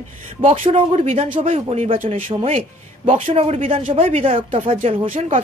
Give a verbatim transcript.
বক্সনগর বিধানসভায় উপনির্বাচনের সময়ে বক্সনগর বিধানসভায় বিধায়ক তোফাজ্জল হোসেন